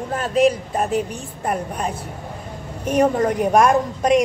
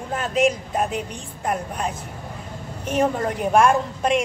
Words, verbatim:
Una delta de Vista al Valle. Hijo, me lo llevaron preso.